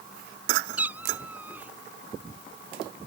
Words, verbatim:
(no speech)